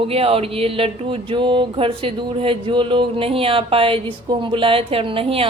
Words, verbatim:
हो गया। और ये लड्डू जो घर से दूर है, जो लोग नहीं आ पाए, जिसको हम बुलाए थे और नहीं आ